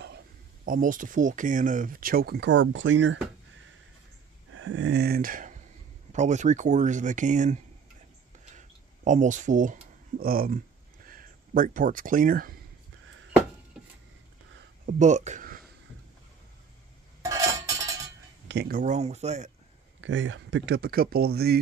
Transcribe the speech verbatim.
almost a full can of choke and carb cleaner, and probably three quarters of a can, almost full, um, brake parts cleaner, a buck. Can't go wrong with that. Okay, I picked up a couple of these.